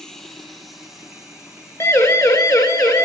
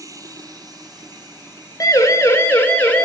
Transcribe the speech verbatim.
(no speech)